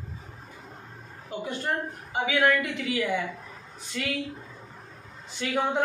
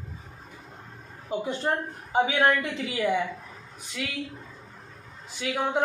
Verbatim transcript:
okay student, अब ये ninety three है, सी सी का मतलब